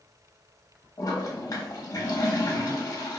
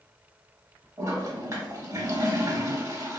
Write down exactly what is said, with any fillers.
(no speech)